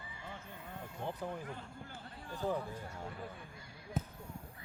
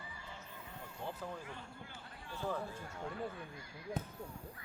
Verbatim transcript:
아, 경합 상황에서 뺏어야 돼. 어린애에서 농구하는 것도 없고.